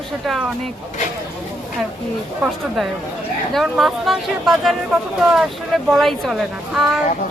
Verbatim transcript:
সেটা অনেক আর কি কষ্টদায়ক। যেমন মাছ মাংসের বাজারের কথা তো আসলে বলাই চলে না। আর